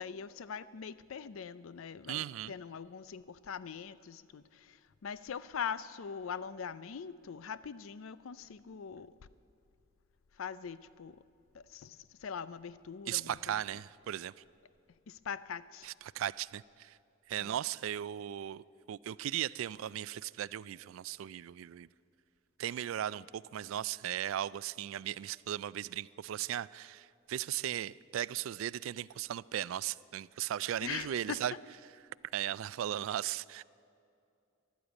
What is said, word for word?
aí você vai meio que perdendo, né? Vai uhum. tendo alguns encurtamentos e tudo. Mas se eu faço alongamento, rapidinho eu consigo fazer, tipo, sei lá, uma abertura. Espacar, né? Por exemplo. Espacate. Espacate, né? É, nossa, eu, eu, eu queria ter a minha flexibilidade horrível. Nossa, horrível, horrível, horrível. Tem melhorado um pouco, mas nossa, é algo assim. A minha, a minha esposa uma vez brincou, falou assim: ah, vê se você pega os seus dedos e tenta encostar no pé. Nossa, não encostava, chegava nem no joelho, sabe? Aí ela falou: nossa.